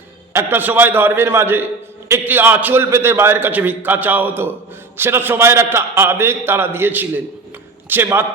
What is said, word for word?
একটা সময় ধর্মের মাঝে একটি আঁচল পেতে মায়ের কাছে ভিক্ষা চাওয়া হতো, সেটা সময়ের একটা আবেগ তারা দিয়েছিলেন। সে